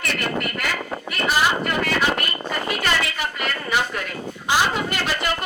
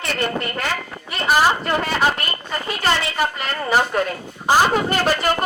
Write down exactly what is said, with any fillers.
विनती है कि आप जो है अभी कहीं जाने का प्लान न करें। आप अपने बच्चों को